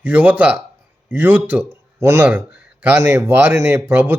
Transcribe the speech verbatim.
యువత యూత్ ఉన్నారు, కానీ వారిని ప్రభుత్వం